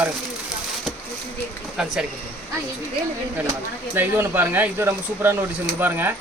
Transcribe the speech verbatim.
பாருங்க இது ஒன்று பாருங்கள், இது ரொம்ப சூப்பரான ஒரு டிசைன் பாருங்கள்.